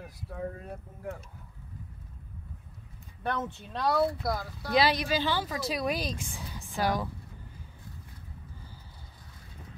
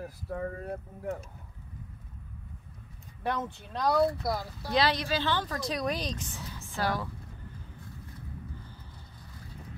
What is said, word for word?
Start it up and go. Don't you know? Gotta start. Yeah, you've been home for two weeks, so.